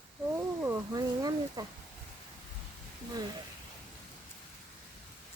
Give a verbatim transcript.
โอ้หอยงามจ้ะ